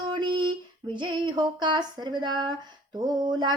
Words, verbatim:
Sony विजयी हो का सर्वदा, तो